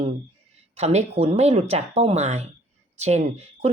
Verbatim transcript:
ทำให้คุณไม่หลุดจากเป้าหมายเช่นคุณ